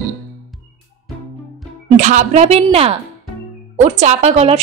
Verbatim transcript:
ঘাবড়াবেন না, ওর চাপা গলার